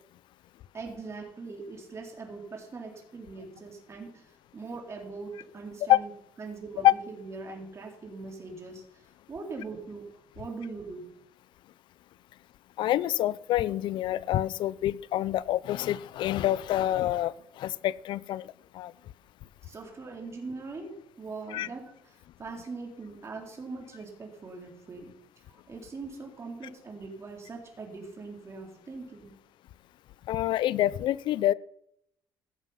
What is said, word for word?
Exactly, it's less about personal experiences and more about understanding consumer behavior and crafting messages. What about you? What do you do? I am a software engineer, uh, so bit on the opposite end of the uh, spectrum from the art. Software engineering? Wow, that fascinating. I have so much respect for that field. It seems so complex and requires such a different way of thinking. Uh, it definitely does.